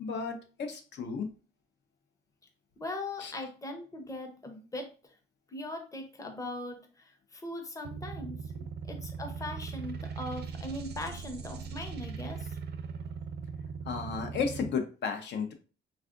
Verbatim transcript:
But it's true. Well, I tend to get a bit chaotic about food sometimes. It's a fashion of, I mean, passion of mine, I guess. Uh, it's a good passion